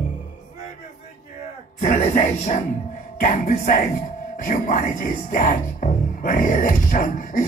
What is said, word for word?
Civilization can be saved. Humanity is dead. Annihilation is